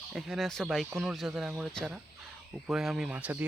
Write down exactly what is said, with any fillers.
এখানে আছে বাইকোনোর জাতের আঙুরের চারা, উপরে আমি মাছা দিয়ে